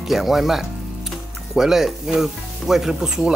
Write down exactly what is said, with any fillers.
点外卖，回来因为胃不是不舒了。